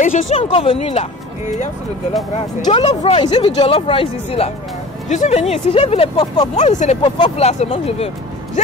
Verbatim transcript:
Et je suis encore venue là. Et il y a aussi le Jollof Rice. Jollof Rice, j'ai vu Jollof Rice ici là. Je suis venue ici, j'ai vu les puff-puff. Moi, c'est les puff-puff là seulement que je veux.